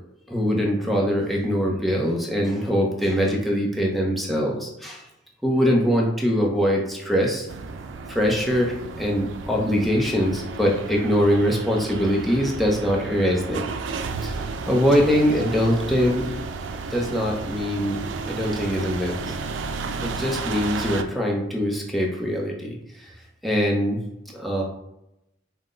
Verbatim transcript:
who wouldn't rather ignore bills and hope they magically pay themselves? Who wouldn't want to avoid stress, pressure, and obligations, but ignoring responsibilities does not erase them? Avoiding adulting does not mean adulting is a myth. It just means you're trying to escape reality. And uh,